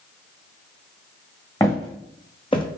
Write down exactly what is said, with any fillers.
(no speech)